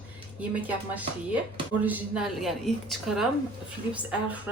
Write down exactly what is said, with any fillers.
yemek yapma şeyi. Orijinal yani ilk çıkaran Philips Airfryer